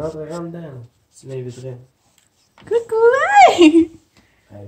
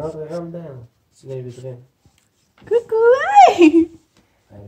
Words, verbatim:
Not around them. It's maybe three. Coucou!